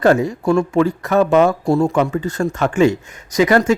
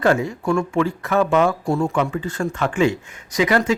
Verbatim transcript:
কালে কোনো পরীক্ষা বা কোনো কম্পিটিশন থাকলে সেখান থেকে